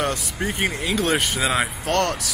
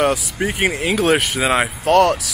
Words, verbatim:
uh, speaking English than I thought.